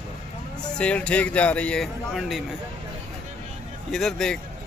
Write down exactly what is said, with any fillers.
Cell ठीक जा रही है मंडी में। इधर देख